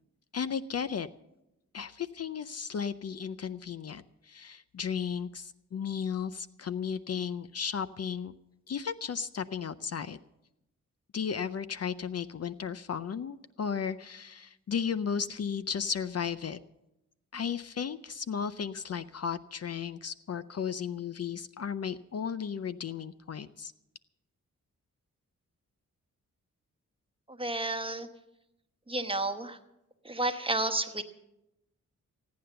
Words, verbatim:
And I get it. Everything is slightly inconvenient. Drinks, meals, commuting, shopping, even just stepping outside. Do you ever try to make winter fun? Or do you mostly just survive it? I think small things like hot drinks or cozy movies are my only redeeming points. Well, you know, what else we